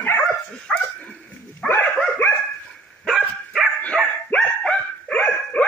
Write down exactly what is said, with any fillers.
(no speech)